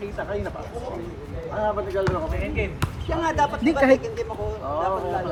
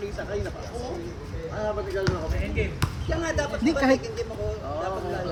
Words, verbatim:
Sakay na pa. Ah, magagalo ako. Kaya nga dapat hindi kahit hindi mo ko.